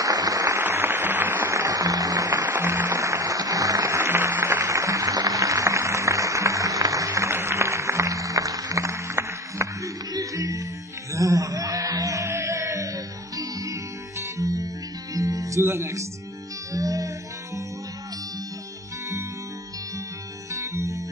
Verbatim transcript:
Do that next.